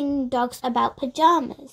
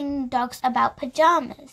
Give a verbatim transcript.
talks about pajamas.